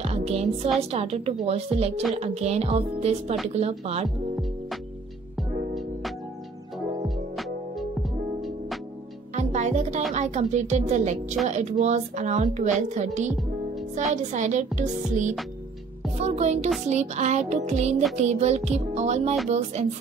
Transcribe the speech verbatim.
again. So I started to watch the lecture again of this particular part. And by the time I completed the lecture, it was around twelve thirty. So I decided to sleep. Before going to sleep, I had to clean the table, keep all my books inside.